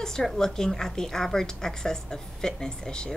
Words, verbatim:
Start looking at the average excess of fitness issue.